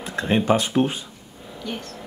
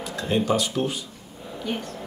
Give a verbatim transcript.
Can I pass tools? Yes.